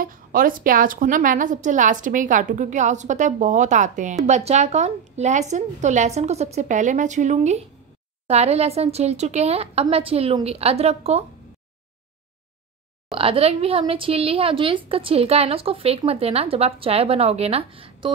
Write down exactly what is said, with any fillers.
और इस प्याज को ना मैं ना सबसे लास्ट में ही काटूँ क्योंकि आंसू पता है बहुत आते हैं। बचा कौन? लहसुन। तो लहसुन को सबसे पहले मैं छीलूंगी। सारे लहसुन छील चुके हैं। अब मैं छील लूंगी अदरक को। अदरक भी हमने छील ली है। जो इसका छिलका है ना उसको फेंक मत देना। जब आप चाय बनाओगे ना तो